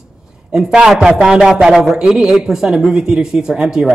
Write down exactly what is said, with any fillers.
In fact, I found out that over eighty-eight percent of movie theater seats are empty right now.